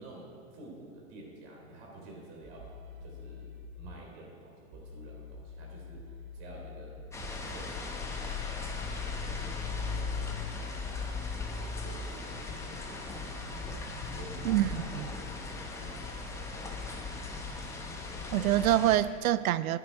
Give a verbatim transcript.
那种复古的店家，他不见得真的要就是卖任何东西或出任何东西，他就是只要有一个。嗯，我觉得这会，这感觉